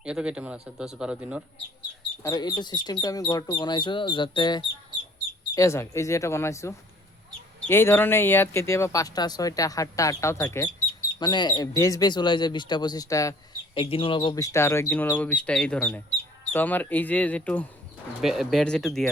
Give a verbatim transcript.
এইটো কেইটামান আছে দহ বাৰ দিনৰ আৰু এইটো সিস্টেমটো আমি ঘৰটো বনাইছো যাতে এ যাক এই যে এটা বনাইছো এই ধৰণে ইয়াত কেতিয়াবা পাঁচটা ছয়টা সাতটা আঠটাও থাকে মানে ভেজ ভেজ ওলাই যায় বিশটা পঁচিশটা একদিন ওলাব বিশটা আৰু একদিন ওলাব বিশটা এই ধৰণে তো আমাৰ এই যে যেটো বেড যেটো দিয়া